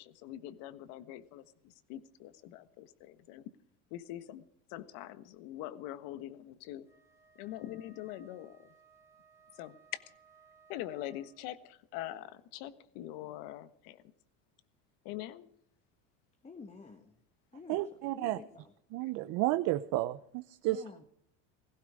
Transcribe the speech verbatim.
So we get done with our gratefulness, he speaks to us about those things. And we see some sometimes what we're holding on to and what we need to let go of. So anyway, ladies, check uh, check your hands. Amen? Amen. Amen. Wonderful. Let's just... Yeah.